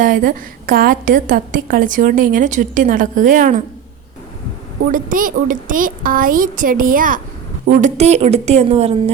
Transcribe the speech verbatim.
അതായത് കാറ്റ് തത്തി കളിച്ചുകൊണ്ട് ഇങ്ങനെ ചുറ്റി നടക്കുകയാണ്. ഉടുത്തി ഉടുത്തി ആയി ചെടിയ. ഉടുത്തി ഉടുത്തി എന്ന് പറഞ്ഞ